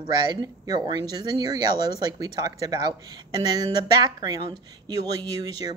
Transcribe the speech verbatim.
red, your oranges and your yellows like we talked about, and then in the background you will use your